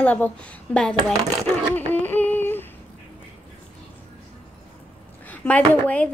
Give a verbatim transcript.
level, by the way. By the way,